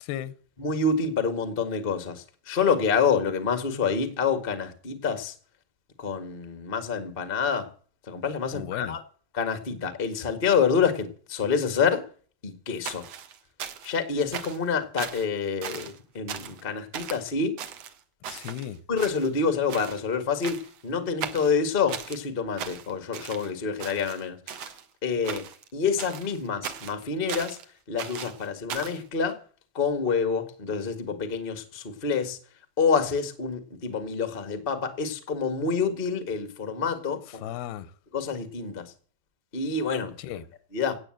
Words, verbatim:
Sí. Muy útil para un montón de cosas. Yo lo que hago, lo que más uso ahí, hago canastitas con masa de empanada. O sea, compras la masa Uh, de bueno. empanada, canastita, el salteado de verduras que solés hacer y queso. Ya, y haces como una ta- eh, en canastita así. Sí. Muy resolutivo, es algo para resolver fácil. No tenés todo de eso, queso y tomate. O yo, yo porque soy vegetariano al menos. Eh, y esas mismas mafineras las usas para hacer una mezcla con huevo. Entonces es tipo pequeños soufflés. O haces un tipo mil hojas de papa. Es como muy útil el formato para Fa. cosas distintas. Y bueno, la Che. creatividad.